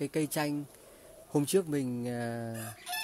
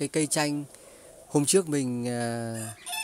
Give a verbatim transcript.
cái cây chanh. Hôm trước mình